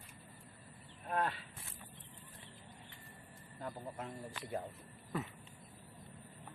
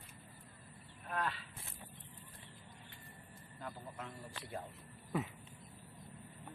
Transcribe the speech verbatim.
Ah. Napang ka pang nagsigaw.